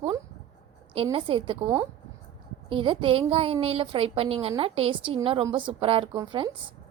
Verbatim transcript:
Spoon எண்ணெய் சேர்த்துக்குவோம். இதை தேங்காய் எண்ணெயில் ஃப்ரை பண்ணிங்கன்னா டேஸ்ட் இன்னும் ரொம்ப சூப்பராக இருக்கும் ஃப்ரெண்ட்ஸ்.